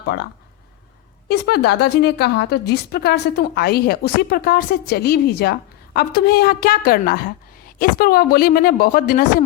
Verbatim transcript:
पड़ा। इस पर दादाजी ने कहा, तो जिस प्रकार से तुम आई है उसी प्रकार से चली भी जा, अब तुम्हें यहाँ क्या करना है। इस पर वह बोली, मैंने बहुत दिनों से